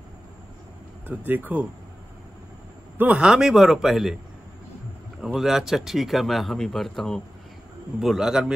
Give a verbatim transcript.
तो देखो तुम हामी भरो पहले। बोले अच्छा ठीक है मैं हामी भरता हूँ, बोलो अगर